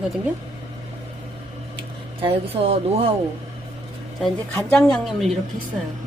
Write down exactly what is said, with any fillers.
거든요. 자, 여기서 노하우. 자, 이제 간장 양념을 이렇게 했어요.